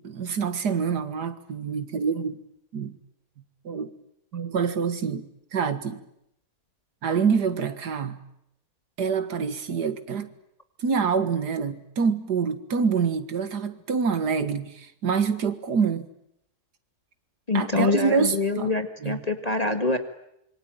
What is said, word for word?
Um final de semana lá com entendeu? O Cole falou assim, Kati, além de vir pra cá, ela parecia, ela tinha algo nela tão puro, tão bonito, ela estava tão alegre, mais do que o comum. Até Então os já meus, Deus já tinha preparado ela.